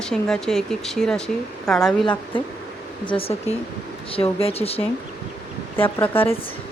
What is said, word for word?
शेंगाची एक एक शीर अशी काढावी लागते, जसं की शेवग्याची शेंग त्या प्रकारेच